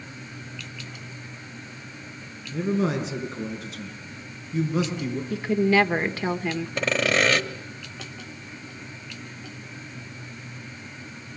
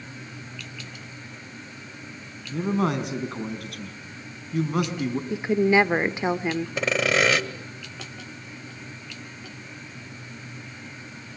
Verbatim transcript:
Never mind, said the coadjutor. You must be... He could never tell him.